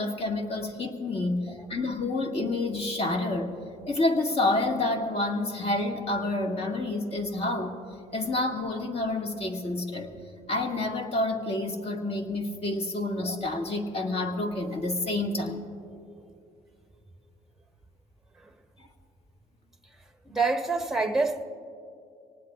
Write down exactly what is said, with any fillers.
of chemicals hit me and the whole image shattered. It's like the soil that once held our memories is how is now holding our mistakes instead. I never thought a place could make me feel so nostalgic and heartbroken at the same time. That's the saddest